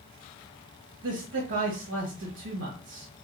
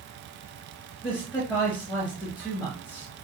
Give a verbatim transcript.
This thick ice lasted two months.